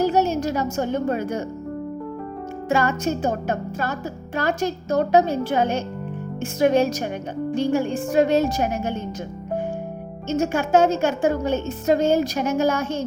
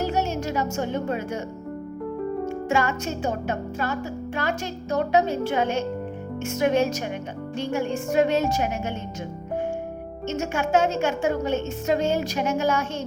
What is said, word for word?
என்று நாம் சொல்லும் பொழுது திராட்சை தோட்டம், திராட்சை தோட்டம் என்றாலே இஸ்ரவேல் ஜனங்கள். நீங்கள் இஸ்ரவேல் ஜனங்கள் என்று இன்று கர்த்தாதி கர்த்தர் உங்களை இஸ்ரவேல் ஜனங்களாகி